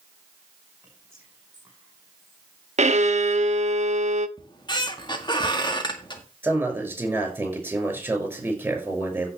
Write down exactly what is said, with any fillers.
Some mothers do not think it's too much trouble to be careful where they